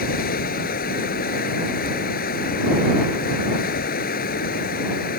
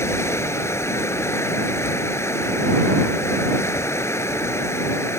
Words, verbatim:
(no speech)